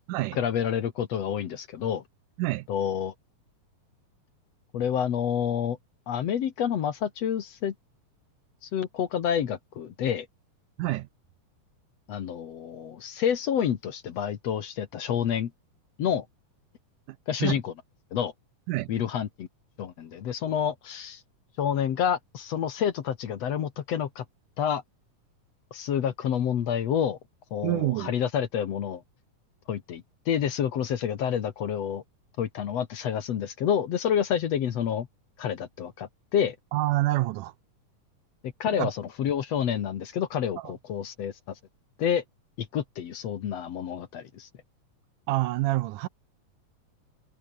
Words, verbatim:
はい。比べられることが多いんですけど、はい。と、これはあの、アメリカのマサチューセッツ工科大学で、はい。あの、清掃員としてバイトをしてた少年の、が主はい。人公なんですけど、はい。ウィル・ハンティング少年で、で、その少年が、その生徒たちが誰も解けなかった数学の問題を、こう、張おー。り出されたものを解いていって、で、数学の先生が誰だこれを解いたのはって探すんですけど、で、それが最終的にその彼だって分かって、ああ、なるほど。で、彼はその不良少年なんですけど、彼をこう構成させていくっていう、そんな物語ですね。ああ、なるほど。は